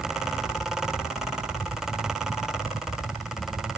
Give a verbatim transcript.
(no speech)